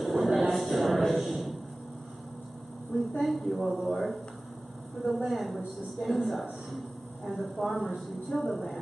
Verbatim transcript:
to the last generation. We thank you, O Lord, for the land which sustains us, and the farmers who till the land